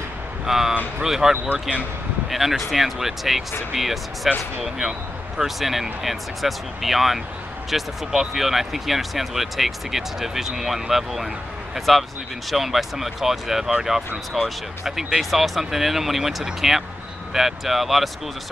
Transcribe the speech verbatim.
um, really hardworking, and understands what it takes to be a successful, you know, person and, and successful beyond just the football field. And I think he understands what it takes to get to Division One level, and it's obviously been shown by some of the colleges that have already offered him scholarships. I think they saw something in him when he went to the camp that uh, a lot of schools are